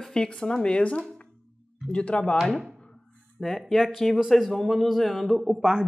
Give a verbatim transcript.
fixa na mesa de trabalho, né? E aqui vocês vão manuseando o par